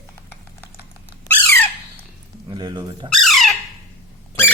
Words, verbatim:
ले लो बेटा।